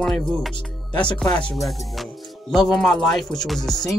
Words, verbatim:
Hoops. That's a classic record, yo. Love of My Life, which was a single.